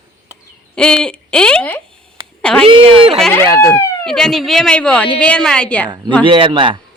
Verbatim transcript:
Eh, eh? Nè, bánh gì vậy? Ita Nivea mày bỏ, Nivea mà kìa. Nivea mà.